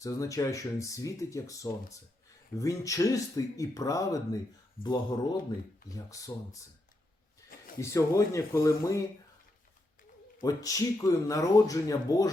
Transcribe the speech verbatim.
Це означає, що він світить, як сонце. Він чистий і праведний, благородний, як сонце. І сьогодні, коли ми очікуємо народження Божого,